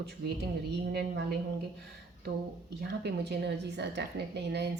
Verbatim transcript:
कुछ waiting reunion वाले होंगे, तो यहाँ पे मुझे एनर्जीज डेफिनेटली इन